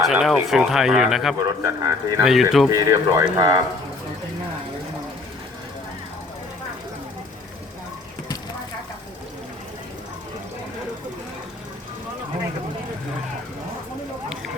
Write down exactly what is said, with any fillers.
ชาแนลฟิลไทยอยู่นะครับใน ยูทูบ ที่เรียบร้อยครับ